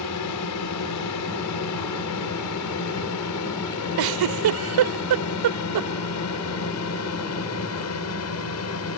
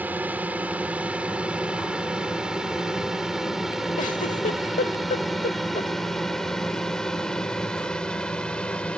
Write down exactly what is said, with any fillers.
(no speech)